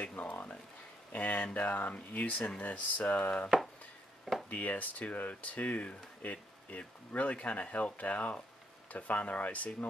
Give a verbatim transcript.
signal on it. And um, using this uh, D S two oh two, it, it really kind of helped out to find the right signal.